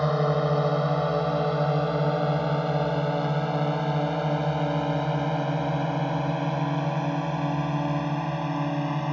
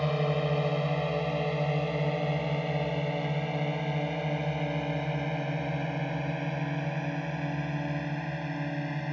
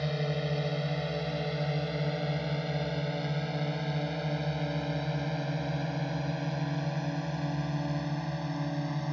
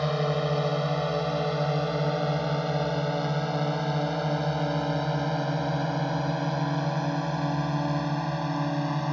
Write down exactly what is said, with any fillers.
(no speech)